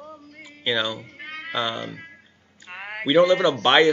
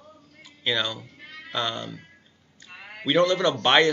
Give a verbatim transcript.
you know, um, we don't live in a biased